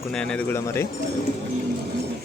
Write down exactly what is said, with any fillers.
అనేది కూడా మరి